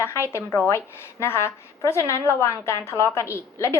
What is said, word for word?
จะให้เต็มร้อยนะคะเพราะฉะนั้นระวังการทะเลาะกันอีกแล้วเดี๋ยว